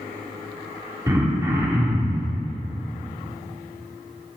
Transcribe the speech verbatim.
(no speech)